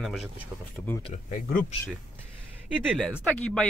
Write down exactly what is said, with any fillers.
Może ktoś po prostu był trochę grubszy. I tyle. Z takich bajek